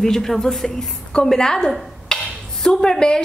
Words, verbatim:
vídeo pra vocês. Combinado? Super beijo!